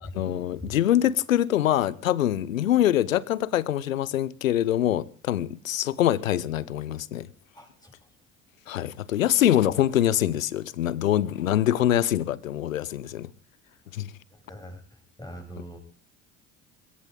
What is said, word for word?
あの、自分で作ると、まあ、多分日本よりは若干高いかもしれませんけれども、多分そこまで大差ないと思いますね。あ、そうなんはい。あと、安いものは本当に安いんですよ。ちょっとな、どう、なんでこんな安いのかって思うほど安いんですよね。だ。えーあの、